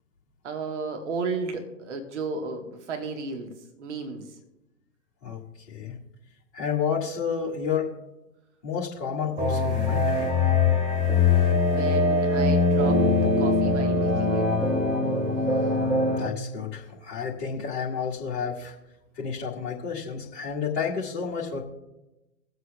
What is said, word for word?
uh, old uh, jo- uh, funny reels, memes. Okay. And what's uh, your most common oops moment? When I drop coffee while making it. That's good. I think I am also have finished off my questions. And thank you so much for